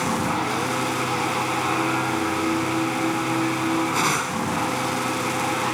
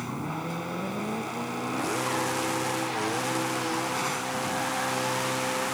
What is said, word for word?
(no speech)